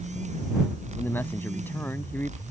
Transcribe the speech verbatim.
When the messenger returned, he, re